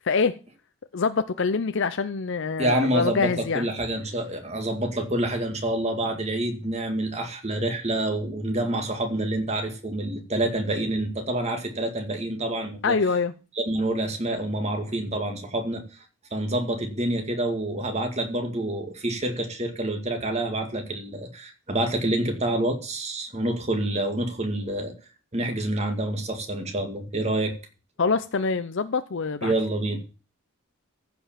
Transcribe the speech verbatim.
فايه، ظبط وكلمني كده عشان يا آه، عم ابقى اظبط بجهز لك كل يعني. حاجه ان شاء اظبط لك كل حاجه ان شاء الله. بعد العيد نعمل احلى رحله ونجمع صحابنا اللي انت عارفهم، الثلاثه الباقيين. انت طبعا عارف الثلاثه الباقيين طبعا، ايوه ايوه. لما نقول اسماء هم معروفين طبعا صحابنا. فنظبط الدنيا كده، وهبعت لك برضو في الشركه الشركه اللي قلت لك عليها. هبعت لك ال... هبعت لك اللينك بتاع الواتس، وندخل وندخل نحجز من عندها ونستفسر ان شاء الله. ايه رايك؟ خلاص تمام، ظبط وابعت لي. يلا بينا.